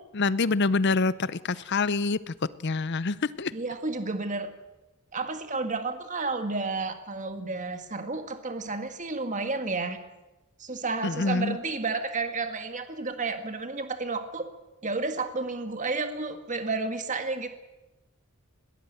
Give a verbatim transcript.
Nanti bener-bener terikat sekali takutnya. Iya, aku juga bener apa sih kalau drakor tuh kalau udah kalau udah seru keterusannya sih lumayan ya. Susah susah Mm-mm. berhenti ibaratnya kan karena ini aku juga kayak bener-bener nyempetin waktu ya udah Sabtu Minggu aja aku ba- baru bisanya gitu.